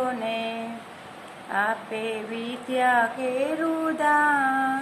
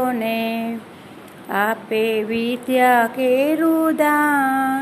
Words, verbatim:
આપે વિદ્યા કેરું દાન।